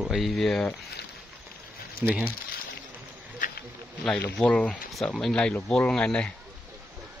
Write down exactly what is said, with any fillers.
ấy này là vô sợ anh này là vô ngày này